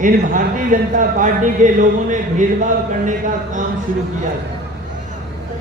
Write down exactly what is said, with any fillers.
इन Bharatiya Janata party के लोगों ने भेदभाव करने का काम शुरू किया था।